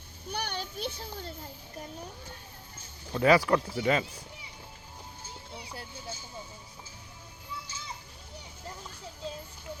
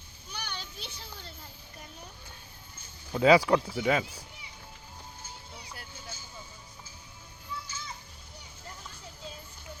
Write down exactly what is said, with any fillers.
মা আরে পিছে ঘুরে থাক কেন ও ডান্স করতেছে ডান্স ও সেলফি রাখো বাবা দেখো সে ডান্স করে